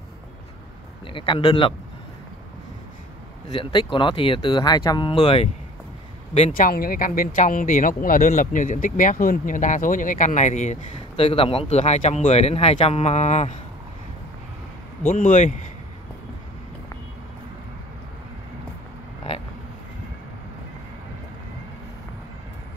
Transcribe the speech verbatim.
những cái căn đơn lập. Diện tích của nó thì từ hai trăm mười. Bên trong, những cái căn bên trong thì nó cũng là đơn lập nhưng diện tích bé hơn. Nhưng đa số những cái căn này thì tới cái tầm khoảng từ hai trăm mười đến hai trăm bốn mươi. Đấy.